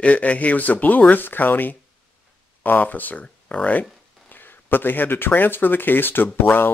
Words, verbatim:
It, he was a Blue Earth County officer, all right? But they had to transfer the case to Brown